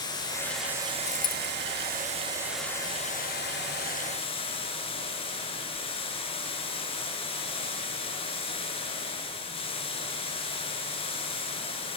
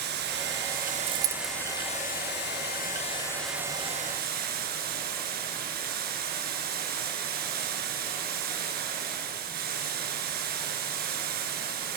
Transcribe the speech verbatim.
(no speech)